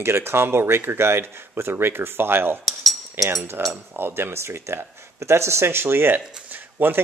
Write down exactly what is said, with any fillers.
Get a combo raker guide with a raker file, and um, I'll demonstrate that. But that's essentially it. One thing